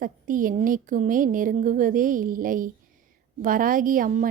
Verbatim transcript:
சக்தி என்றைக்குமே நெருங்குவதே இல்லை. வராகி அம்மன்